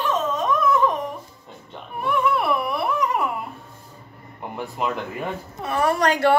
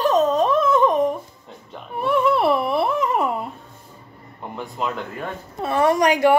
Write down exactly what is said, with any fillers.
मम्मा smart लग रही है आज। Oh my God.